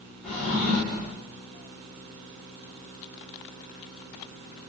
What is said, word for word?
(no speech)